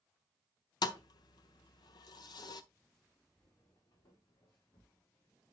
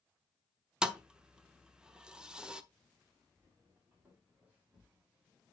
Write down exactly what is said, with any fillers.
(no speech)